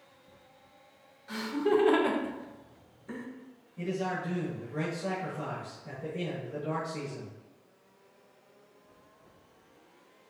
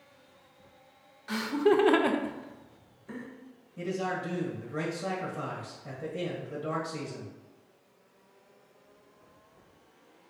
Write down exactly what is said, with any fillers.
It is our doom, the great sacrifice at the end of the dark season.